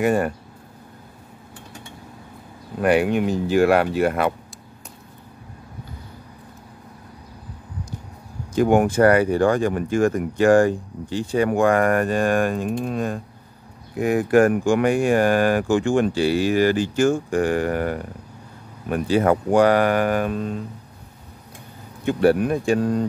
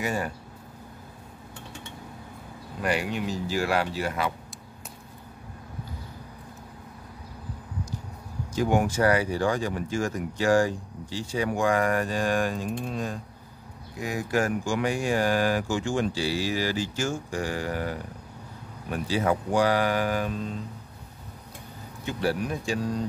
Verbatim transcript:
Cái này này cũng như mình vừa làm vừa học, chứ bonsai thì đó giờ mình chưa từng chơi, mình chỉ xem qua những cái kênh của mấy cô chú anh chị đi trước, mình chỉ học qua chút đỉnh trên